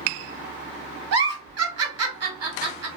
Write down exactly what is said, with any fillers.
(no speech)